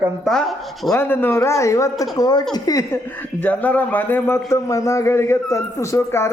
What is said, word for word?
ಕಂತ ಒಂದು ನೂರ ಐವತ್ತು ಕೋಟಿ ಜನರ ಮನೆ ಮತ್ತು ಮನಗಳಿಗೆ ತಲುಪಿಸೋ ಕಾರ್ಯ